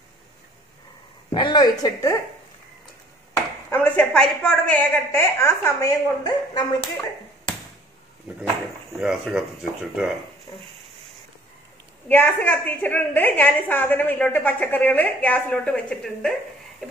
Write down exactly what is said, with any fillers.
വെള്ളം ഒഴിച്ചിട്ട് നമ്മൾ പരിപ്പോട് വേകട്ടെ. ആ സമയം കൊണ്ട് നമുക്ക് ഗ്യാസ് കത്തിച്ചിട്ട് ഗ്യാസ് കത്തിച്ചിട്ടുണ്ട്. ഞാൻ ഈ സാധനം ഇതിലോട്ട് പച്ചക്കറികൾ ഗ്യാസിലോട്ട് വെച്ചിട്ടുണ്ട്.